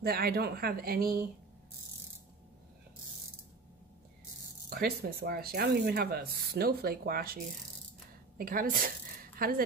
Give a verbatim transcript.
that I don't have any Christmas washi. I don't even have a snowflake washi. Like, how does how does